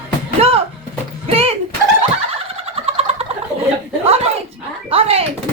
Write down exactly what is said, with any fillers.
Go! Green! Orange! Orange!